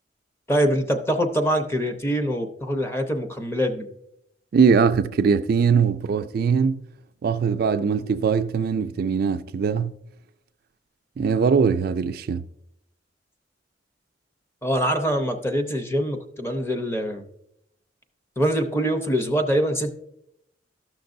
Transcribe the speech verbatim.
طيب انت بتاخد طبعا كرياتين وبتاخد الحاجات المكملات دي. اي اخذ كرياتين وبروتين، واخذ بعد ملتي فيتامين فيتامينات كذا. يعني ضروري هذه الاشياء. اه انا عارف، انا لما ابتديت الجيم كنت بنزل كنت بنزل كل يوم في الاسبوع تقريبا ست